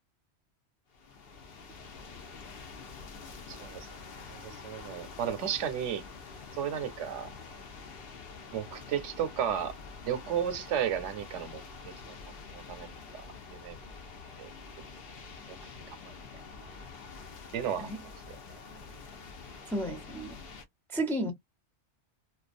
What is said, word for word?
そうです。そういうのまあでも確かに、そういう何か目的とか、旅行自体が何かの目的のたのためとか、夢っていう目的考えてっていうのはありますよね。そうですね。次